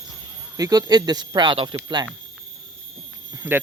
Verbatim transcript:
We could eat the sprout of the plant. That